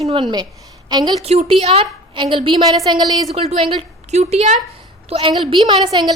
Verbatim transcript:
in one में angle Q T R, angle B minus angle A is equal to angle Q T R, तो angle B minus angle